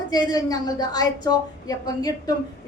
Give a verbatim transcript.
ചെയ്ത് കഴിഞ്ഞ് ഞങ്ങൾ അയച്ചോ എപ്പം കിട്ടും